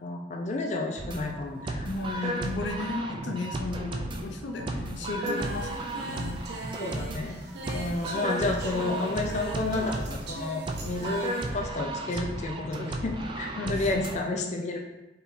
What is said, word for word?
ああ、ヌメじゃ美味しくないかもね。もうなんかこれにいつね、そんなに美味しそうだよね。シーフードパスタ。そうだね。まあじゃあそのあんまり参考にならなかったらその水溶きパスタをつけるっていうことで無理やり試してみる。